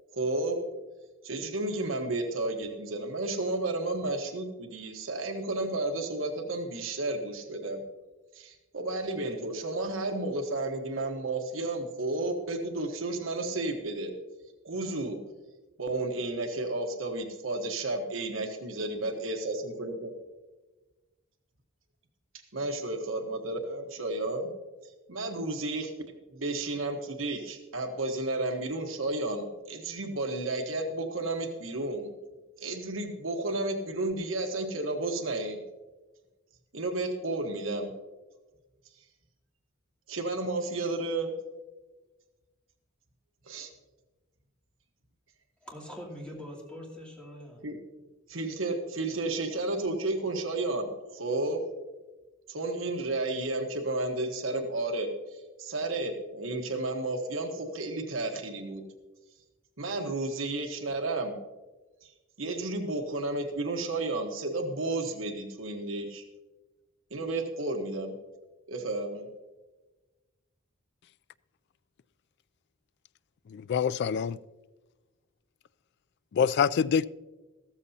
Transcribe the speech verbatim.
خب چجوری میگی من به تارگت میزنم؟ من شما برای من مشهود بودی، سعی میکنم فردا صحبتاتم بیشتر گوش بدم. خب علی بنتو شما هر موقع فهمیدی من مافیام خب بگو دکترش منو سیو بده. گوزو با اون عینک آفتابیت فاز شب عینک میذاری بعد احساس میکنی من شوی خار مادرم شایان. من روز یک بشینم تو دک عبازی نرم بیرون شایان اجوری با لگت بکنمت بیرون، اجوری بکنمت بیرون دیگه اصلا کلابوس نه. اینو بهت قول میدم. که منو مافیا داره؟ کاس خود میگه بازپرسه شایان. فیلتر فیلتر شکرت اوکی کن شایان. خب چون این رأیی هم که به من دادی سرم آره سر این که من مافیام خب خیلی تأخیری بود. من روز یک نرم یه جوری بکنمت بیرون شایان صدا بوز بدی تو این دیک. اینو بهت قول میدم. بفرمایید. بقا سلام. با سطح دک